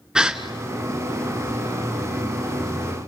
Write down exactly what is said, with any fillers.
(no speech)